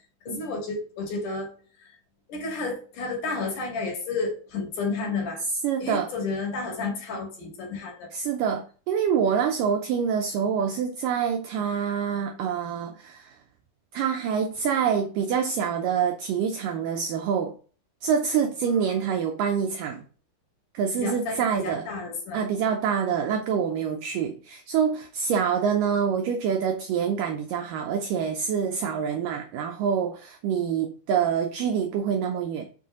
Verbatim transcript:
可是我觉我觉得那个他他的大合唱应该也是很震撼的吧？是的，因为周杰伦的大合唱超级震撼的。是的，因为我那时候听的时候，我是在他呃，他还在比较小的体育场的时候，这次今年他有办一场。可是是在的啊，比较大的那个我没有去。说小的呢，我就觉得体验感比较好，而且是少人嘛，然后你的距离不会那么远。